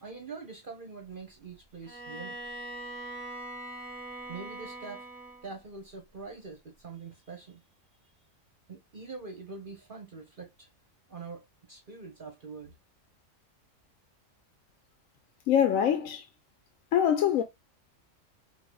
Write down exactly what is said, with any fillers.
I enjoy discovering what makes each place unique. Maybe this caf- cafe will surprise us with something special. And either way, it will be fun to reflect on our experience afterward. You're right. I also